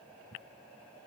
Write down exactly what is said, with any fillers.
(no speech)